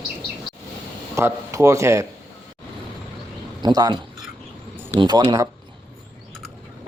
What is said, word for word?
ผัดทั่วแขกน้ำตาลหนึ่งช้อนนะครับ